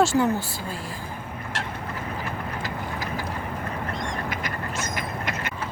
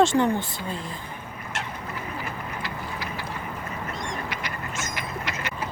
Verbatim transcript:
Кожному своє.